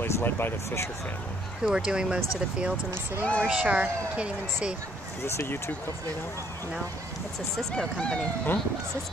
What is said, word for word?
It's led by the Fisher family. Who are doing most of the fields in the city. Where's Shar? I can't even see. Is this a YouTube company now? No, it's a Cisco company. Huh? Cisco.